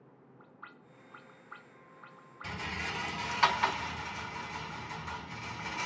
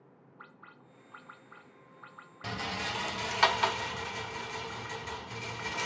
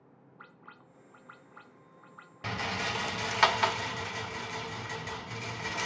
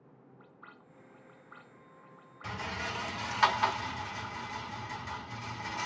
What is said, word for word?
(no speech)